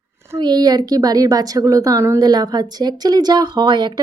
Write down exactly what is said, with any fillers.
তো এই আর কি, বাড়ির বাচ্চাগুলো তো আনন্দে লাফাচ্ছে। অ্যাকচুয়ালি যা হয় একটা